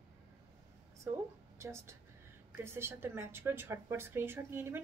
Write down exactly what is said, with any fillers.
So just ড্রেসের সাথে match করে ঝটপট স্ক্রিনশট নিয়ে নেবেন।